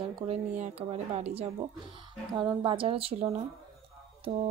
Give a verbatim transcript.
বাজার করে নিয়ে একেবারে বাড়ি যাব, কারণ বাজারও ছিল না। তো